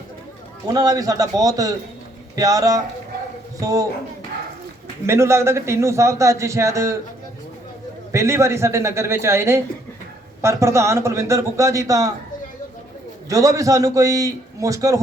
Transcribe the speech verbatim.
ਉਹਨਾਂ ਨਾਲ ਵੀ ਸਾਡਾ ਬਹੁਤ ਪਿਆਰ ਆ। ਸੋ ਮੈਨੂੰ ਲੱਗਦਾ ਕਿ ਟੀਨੂ ਸਾਹਿਬ ਤਾਂ ਅੱਜ ਸ਼ਾਇਦ ਪਹਿਲੀ ਵਾਰੀ ਸਾਡੇ ਨਗਰ ਵਿੱਚ ਆਏ ਨੇ, ਪਰ ਪ੍ਰਧਾਨ ਬਲਵਿੰਦਰ ਬੁੱਗਾ ਜੀ ਤਾਂ ਜਦੋਂ ਵੀ ਸਾਨੂੰ ਕੋਈ ਮੁਸ਼ਕਲ